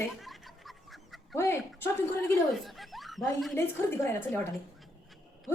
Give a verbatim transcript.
होय शॉपिंग करायला गेल्या होय बाई लईच खरेदी करायला चले वाटाने